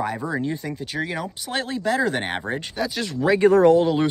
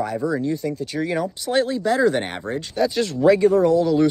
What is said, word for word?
driver and you think that you're, you know, slightly better than average. That's just regular old elusive